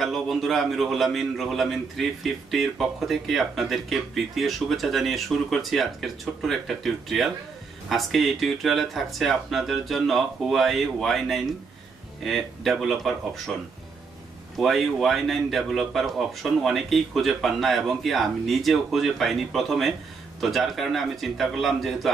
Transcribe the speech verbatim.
Hello বন্ধুরা, আমি Ruhul Amin Ruhul Amin three fifty এর পক্ষ থেকে আপনাদেরকে প্রীতি ও শুভেচ্ছা জানিয়ে শুরু করছি আজকের ছোট্ট একটা টিউটোরিয়াল। আজকে এই টিউটোরিয়ালে থাকছে আপনাদের জন্য Huawei Y nine developer option. Huawei Y nine developer option অনেকেই খুঁজে পান না এবং কি আমি নিজেও খুঁজে পাইনি প্রথমে, তো যার কারণে আমি চিন্তা করলাম যেহেতু